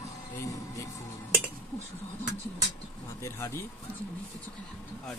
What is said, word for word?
এই দেখুন মাটির হাড়ি আর